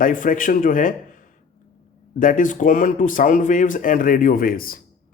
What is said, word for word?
Diffraction जो है that is common to sound waves and radio waves.